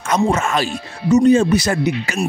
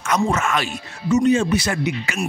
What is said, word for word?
Kamu raih, dunia bisa digenggam